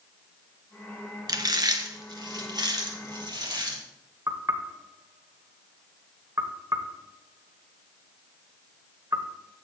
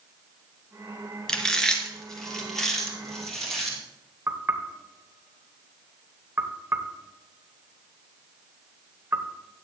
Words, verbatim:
(no speech)